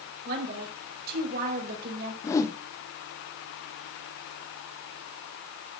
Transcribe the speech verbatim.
One day, two wild-looking young